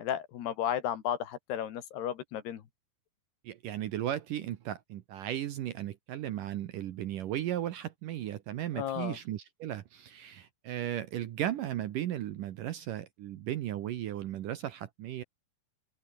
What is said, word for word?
لأ، هم بُعاد عن بعض حتى لو الناس قرّبت ما بينهم. ي يعني دلوقتي أنت أنت عايزني أ نتكلم عن البنيوية والحتمية، تمام ما آه. فيش مشكلة. آآ الجمع ما بين المدرسة البنيوية والمدرسة الحتمية